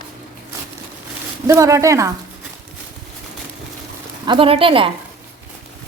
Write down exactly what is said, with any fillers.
ഇത് പൊറോട്ടയാണോ? ആ പൊറോട്ട അല്ലേ?